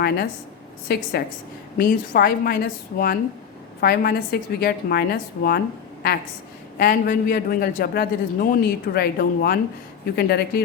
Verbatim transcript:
minus six x means five minus one, five minus six we get minus one x. And when we are doing algebra, there is no need to write down one. You can directly